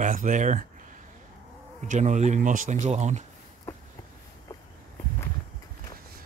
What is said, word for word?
bath there. We're generally leaving most things alone.